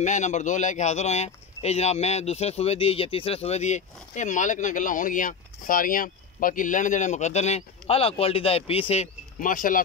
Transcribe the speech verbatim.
मैं नंबर दो लैके हाजिर होए हैं। ये जनाब मैं दूसरे सूबे दी या तीसरे सूबे दी ये मालिक नाल गल्लां होणगियां सारियां। बाकी लैण जेहड़े मुकद्दर ने आला क्वालिटी दा पीस है माशाअल्लाह।